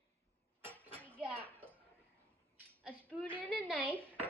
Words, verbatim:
We got a spoon and a knife.